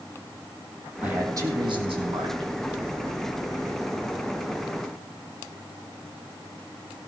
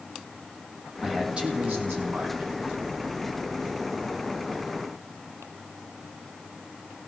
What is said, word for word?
I had two reasons in mind.